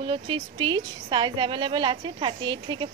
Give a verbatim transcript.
হচ্ছে stitch, size available আছে thirty eight থেকে